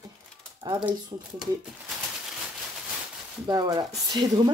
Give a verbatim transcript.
Ah bah ils se sont trompés. Bah voilà, c'est dommage.